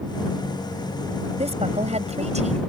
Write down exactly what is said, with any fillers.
This buckle had three teeth.